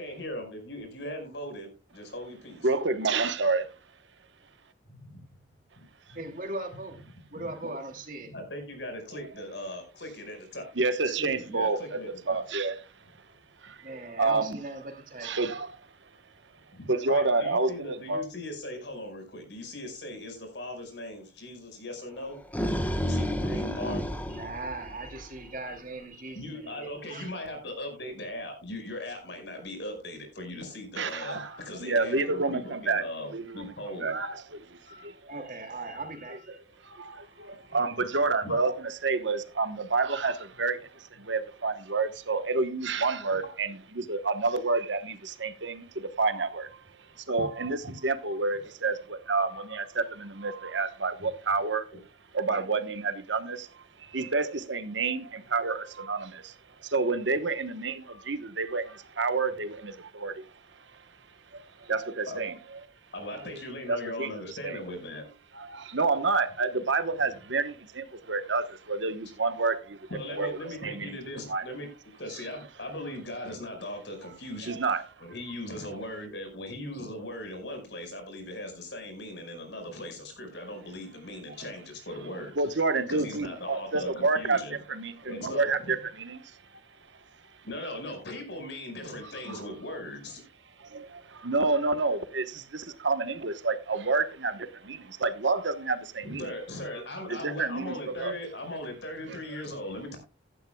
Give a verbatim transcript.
Can't hear him. If you if you hadn't voted, just hold your peace. Real quick, Mike. I'm sorry. Hey, where do I vote? Where do I vote? I don't see it. I think you got to click the uh, click it at the top. Yeah, it says change vote at the top. Yeah. Man, I don't um, see nothing but the title. But Jordan, I was gonna. Do you see it say? Hold on, real quick. Do you see it say? Is the Father's name Jesus? Yes or no? You see the green bar? Nah, I just see God's name is Jesus. You uh, okay? You might have to update the app. You your app might not be updated for you to see the uh, because yeah, leave the room and come back. Uh, leave the room and come back. Okay, all right, I'll be back. Um, but Jordan, what I was gonna say was, um, the Bible has a very interesting way of defining words. So it'll use one word and use a, another word that means the same thing to define that word. So in this example where it says, what, um, when they had set them in the midst, they asked, by what power or by what name have you done this? He's basically saying name and power are synonymous. So when they went in the name of Jesus, they went in his power, they went in his authority. That's what they're saying. Um, I think you're leaning on your own understanding with that. No, I'm not. Uh, the Bible has many examples where it does this, where they'll use one word, use a different well, let word. Me, let me get this. Let me see. I, I believe God is not the author of confusion. He's not. When He uses a word, when He uses a word in one place, I believe it has the same meaning in another place of Scripture. I don't believe the meaning changes for the word. Well, Jordan, do we, does the word have different meanings? Does the word have different meanings? No, no, no. People mean different things with words. No, no, no. It's just, this is common English. Like, a word can have different meanings. Like, love doesn't have the same meaning. Sir, sir I'm, I'm, I'm, only thirty, I'm only thirty-three years old. Let me.